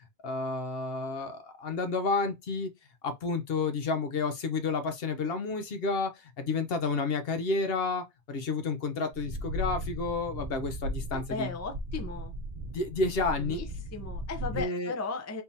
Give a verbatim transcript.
Uhm, andando avanti, appunto, diciamo che ho seguito la passione per la musica, è diventata una mia carriera, ho ricevuto un contratto discografico, vabbè questo a distanza di Vabbè, ottimo. die dieci anni. Bellissimo. Eh vabbè, E però, ehm